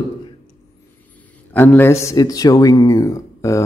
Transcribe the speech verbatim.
unless it's showing uh,